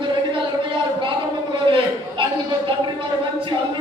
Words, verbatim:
రెండు వేల ఇరవై ఆరు ప్రారంభంలోనే ఆయనకు తండ్రి వారు మంచి